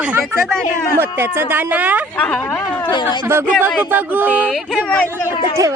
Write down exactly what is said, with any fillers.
मोत्याचा दाना बघू बघू बघू ठेवायचं.